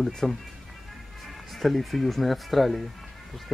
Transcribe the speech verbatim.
улицам столицы Южной Австралии.